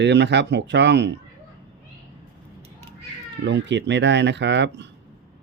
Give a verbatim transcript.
ลืมนะครับหกช่องลงผิดไม่ได้นะครับ